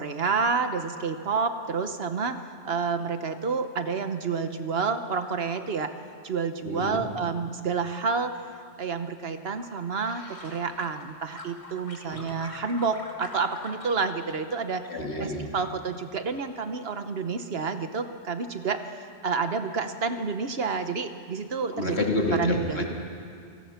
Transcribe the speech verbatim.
Korea, dosis K-pop, terus sama, eee, mereka itu ada yang jual-jual orang Korea itu ya, jual-jual, Iya. mmm, segala hal, eee, yang berkaitan sama kekoreaan. Entah itu misalnya hanbok atau apa pun itulah gitu, dan itu ada Ya ya ya. festival foto juga dan yang kami orang Indonesia gitu, kami juga, eee, ada buka stand Indonesia. Jadi di situ Mereka terjadi juga pertukaran belajar budaya. banyak.